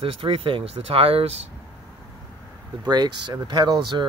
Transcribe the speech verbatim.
there's three things: the tires, the brakes, and the pedals are